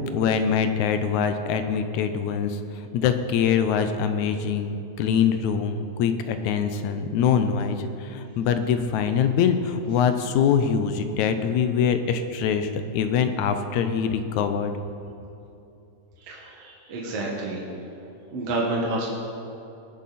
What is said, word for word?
When my dad was admitted once, the care was amazing. Clean room, quick attention, no noise. But the final bill was so huge that we were stressed even after he recovered. Exactly. Government hospitals